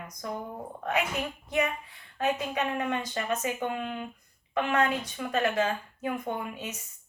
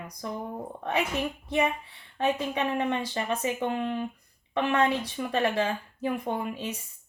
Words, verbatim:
So, I think, yeah, I think ano naman siya kasi kung pang-manage mo talaga yung phone is